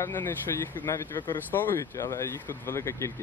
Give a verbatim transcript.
Впевнений, що їх навіть використовують, але їх тут велика кількість.